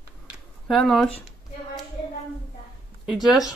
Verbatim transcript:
Janusz. Ja właśnie dam tak. Idziesz?